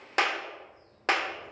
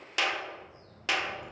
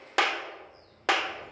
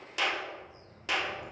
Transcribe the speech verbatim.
(no speech)